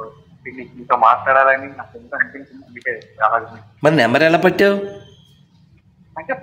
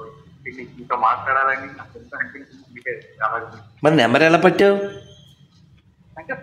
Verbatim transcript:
ఇంకా మాట్లాడాలని నాకు ఎంత అనిపించింది. అందుకే చాలా మరి నెంబర్ ఎలా పట్టావు? అంటే